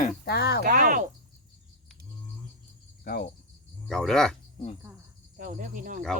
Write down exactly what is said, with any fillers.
เก้าเก้าเก้าเก้าเด้อเก้าเด้อพี่น้องเก้า